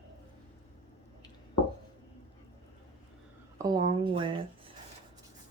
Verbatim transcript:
along with